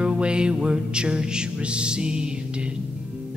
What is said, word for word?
wayward church received it.